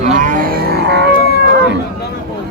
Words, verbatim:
(no speech)